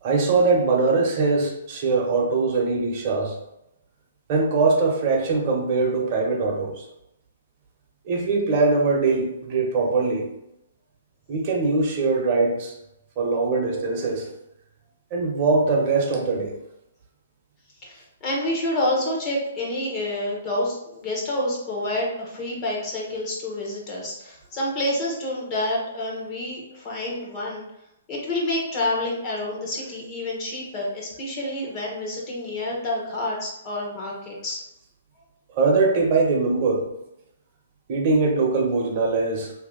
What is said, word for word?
I saw that Banaras has share autos and e rickshaws when cost a fraction compared to private autos. If we plan our day, day properly, we can use shared rides for longer distances and walk the rest of the day. And we should also check any uh, ghost, guest house provide a free bicycles to visitors. Some places do that, and we find one. It will make traveling around the city even cheaper, especially when visiting near the ghats or markets. Another tip I remember eating at local bhojanalayas